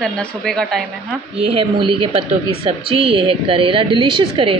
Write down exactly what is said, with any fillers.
करना सुबह का टाइम है। हाँ, ये है मूली के पत्तों की सब्जी, ये है करेला, डिलीशियस करेला।